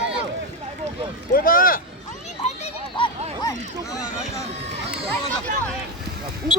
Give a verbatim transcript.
뭘 봐!